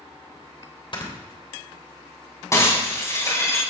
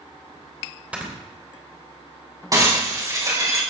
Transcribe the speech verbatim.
(no speech)